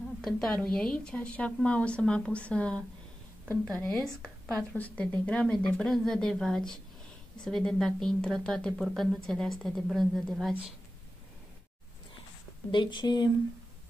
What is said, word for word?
Cântarul e aici și acum o să mă apuc să cântăresc patru sute de grame de brânză de vaci. Să vedem dacă intră toate porcănuțele astea de brânză de vaci. Deci